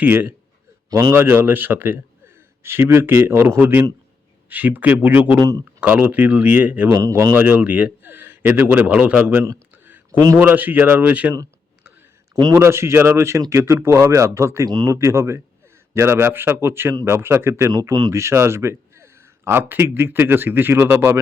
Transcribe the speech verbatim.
মিশিয়ে গঙ্গা জলের সাথে শিবকে অর্ঘ্য দিন, শিবকে পুজো করুন কালো তিল দিয়ে এবং গঙ্গা জল দিয়ে, এতে করে ভালো থাকবেন। কুম্ভ রাশি যারা রয়েছেন কুম্ভ রাশি যারা রয়েছেন কেতুর প্রভাবে আধ্যাত্মিক উন্নতি হবে। যারা ব্যবসা করছেন ব্যবসা ক্ষেত্রে নতুন দিশা আসবে। আর্থিক দিক থেকে স্থিতিশীলতা পাবেন।